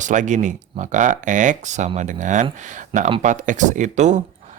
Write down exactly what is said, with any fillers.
lagi nih, maka X sama dengan, nah empat X itu